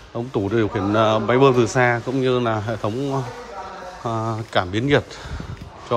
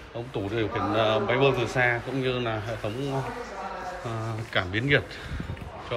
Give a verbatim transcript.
ống tủ điều khiển máy bơm từ xa cũng như là hệ thống uh, cảm biến nhiệt